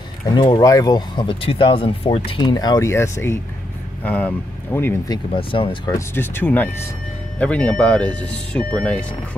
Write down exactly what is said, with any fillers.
A new arrival of a two thousand fourteen Audi S eight. Um, I wouldn't even think about selling this car. It's just too nice. Everything about it is just super nice and clean.